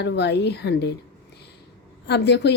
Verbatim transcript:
Y hundred. अब देखो